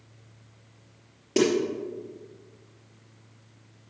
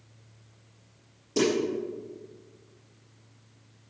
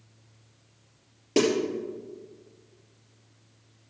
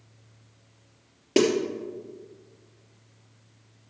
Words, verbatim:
(no speech)